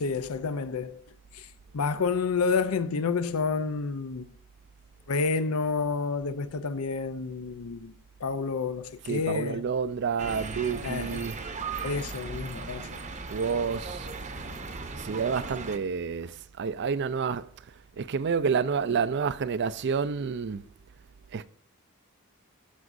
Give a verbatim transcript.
Sí, exactamente. Más con lo de argentinos que son Reno, después está también Paulo no sé Sí, Paulo qué. Londra, Duki, Eh, eso mismo, eso. vos. Sí, hay bastantes. Hay, hay una nueva. Es que medio que la nueva, la nueva generación es